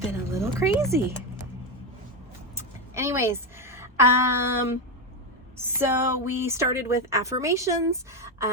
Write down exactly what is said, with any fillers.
been a little crazy. Anyways, um, so we started with affirmations.